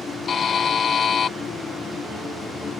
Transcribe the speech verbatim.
(no speech)